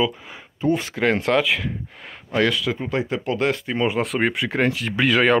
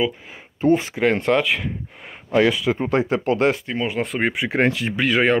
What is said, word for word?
tu wskręcać, a jeszcze tutaj te podesty można sobie przykręcić bliżej